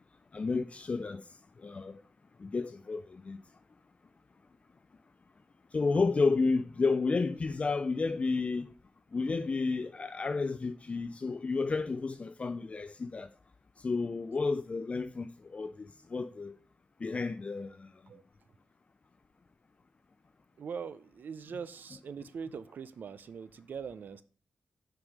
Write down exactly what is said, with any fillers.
and make sure that uh, we get involved in it. So we hope there will be there will there be pizza, will there be will there be uh, R S V P? So you are trying to host my family, I see that. So what's the line front for all this? What's the behind the Well, it's just in the spirit of Christmas, you know, togetherness.